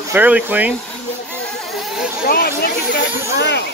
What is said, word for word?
Fairly clean. God, look at that corral.